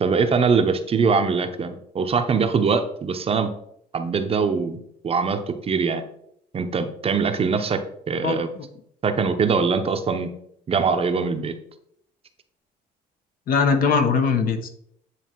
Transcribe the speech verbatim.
فبقيت انا اللي بشتري واعمل الاكل ده. هو بصراحه كان بياخد وقت، بس انا حبيت ده و... وعملته كتير يعني. انت بتعمل اكل لنفسك آه، في سكن وكده، ولا انت اصلا جامعه قريبه من البيت؟ لا، انا الجامعه القريبه من بيتي.